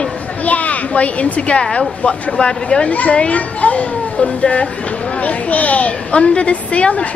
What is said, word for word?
Yeah. Waiting to go. What? Where do we go in the train? Under. The sea. Under the sea on the train.